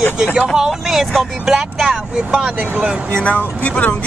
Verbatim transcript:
your, your whole lens gonna be blacked out with bonding glue. You know, people don't